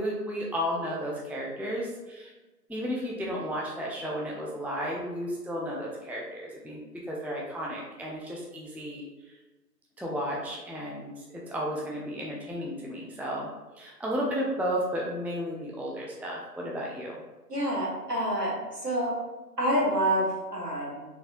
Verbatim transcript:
We we all know those characters. Even if you didn't watch that show when it was live, you still know those characters, I mean, because they're iconic, and it's just easy to watch, and it's always gonna be entertaining to me, so a little bit of both, but mainly the older stuff. What about you? Yeah, uh, so I love, um